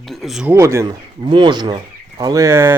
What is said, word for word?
Згоден, можна, але